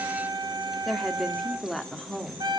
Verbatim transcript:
There had been people at the home.